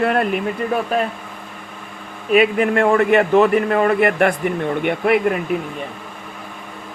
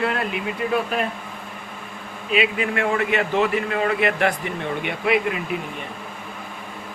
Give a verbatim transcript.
है लिमिटेड होता है, एक दिन में उड़ गया, दो दिन में उड़ गया, दस दिन में उड़ गया, कोई गारंटी नहीं है।